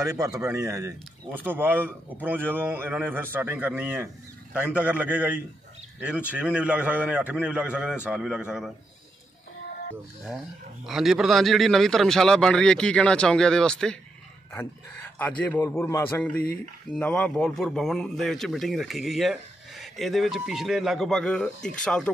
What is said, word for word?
सारी भरत पैनी है हजे। उस तो बाद उपरों जो इन्होंने फिर स्टार्टिंग करनी है, टाइम तो कर लगेगा ही, ये छे महीने भी लग सकते हैं, अठ महीने भी लग सकते हैं, साल भी लग सकता है। हाँ जी प्रधान जी, जी नवी धर्मशाला बन रही है, की कहना चाहोगे ये वास्ते? हाँ, अज बॉलपुर महासंघ की नवा बॉलपुर भवन दे विच मीटिंग रखी गई है। ये पिछले लगभग एक साल तो